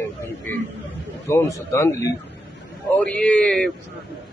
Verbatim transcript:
उनके जोन से दान ली और ये